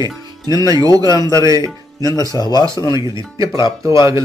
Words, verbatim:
ನಿನ್ನ ಯೋಗ ಅಂದರೆ ನಿನ್ನ ಸಹವಾಸ ನನಗೆ ನಿತ್ಯ ಪ್ರಾಪ್ತವಾಗಲಿ.